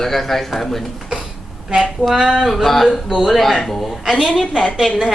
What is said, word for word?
แล้วก็คล้ายๆเหมือนแผลกว้างลึกๆโบเลยค่ะอันนี้นี่แผลเต็มนะคะ